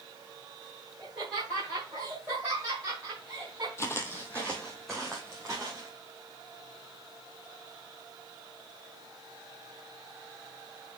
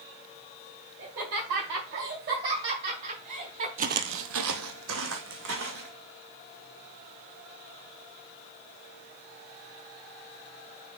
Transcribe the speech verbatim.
(no speech)